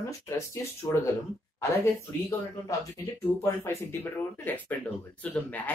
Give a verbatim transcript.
మనం స్ట్రెస్ చేసి చూడగలం. అలాగే ఫ్రీగా ఉన్నటువంటి ఆబ్జెక్ట్ అయితే టూ పాయింట్ ఫైవ్ సెంటీమీటర్ వరకు ఎక్స్పెండ్ అవ్వాలి. So the